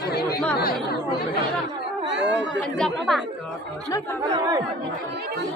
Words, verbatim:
Mình dọc các bạn.